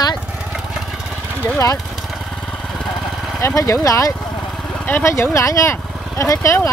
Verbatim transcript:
Giữ lại. Em phải giữ lại. Em phải giữ lại nha. Em phải kéo lại.